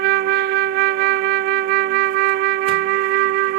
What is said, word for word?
(no speech)